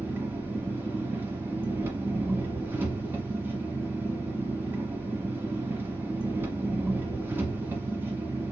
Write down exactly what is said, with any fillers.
(no speech)